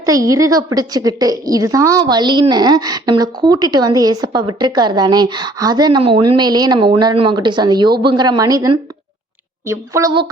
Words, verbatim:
இறுக பிடிச்சிக்கிட்டு இதுதான் வழின்னு நம்மளை கூட்டிட்டு வந்து ஏசப்பா விட்டுருக்காரு தானே, அதை நம்ம உண்மையிலேயே நம்ம உணரணும் குட்டீஸ். அந்த யோபுங்கிற மனிதன் எவ்வளவோ